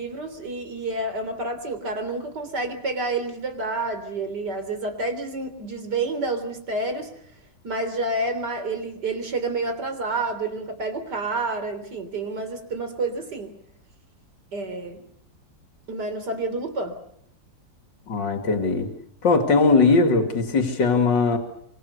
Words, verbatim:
livros e, e é, é uma parada assim, o cara nunca consegue pegar ele de verdade, ele às vezes até des, desvenda os mistérios, mas já é ele, ele chega meio atrasado, ele nunca pega o cara, enfim, tem umas, umas coisas assim. É, mas não sabia do Lupin. Ah, entendi. Pronto, tem um livro que se chama